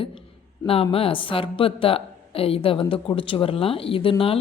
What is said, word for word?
நாம் சர்பத்தை இதை வந்து குடிச்சு வரலாம். இதனால்